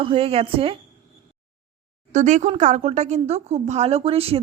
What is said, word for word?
হয়ে গেছে। তো দেখুন কারকলটা কিন্তু খুব ভালো করে